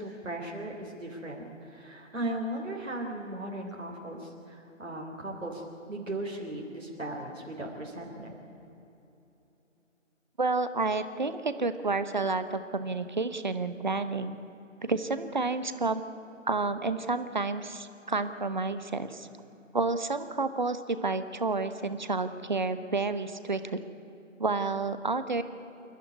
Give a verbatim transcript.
of pressure is different. I wonder how modern couples um, couples negotiate this balance without resentment. Well, I think it requires a lot of communication and planning because sometimes com- um, and sometimes compromises. Well, some couples divide chores and childcare very strictly, while others